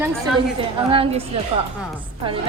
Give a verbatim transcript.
Ang angis na po.